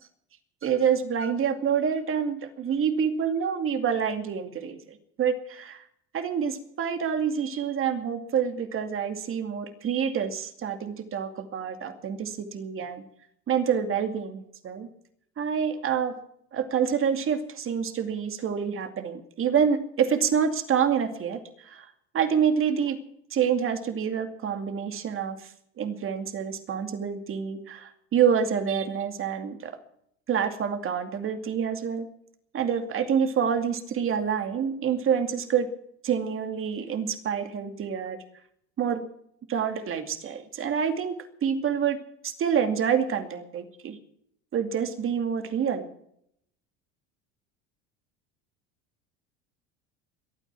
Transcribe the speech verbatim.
They just blindly upload it, and we people know we blindly encourage it. But I think despite all these issues, I'm hopeful because I see more creators starting to talk about authenticity and mental well-being as well. I uh, A cultural shift seems to be slowly happening, even if it's not strong enough yet. Ultimately, the change has to be the combination of influencer responsibility, viewers' awareness, and uh, platform accountability as well. And if, I think if all these three align, influencers could genuinely inspire healthier, more grounded lifestyles. And I think people would still enjoy the content, like it would just be more real.